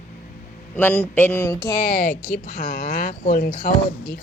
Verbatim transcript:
มันเป็นแค่คลิปหาคนเข้าดิ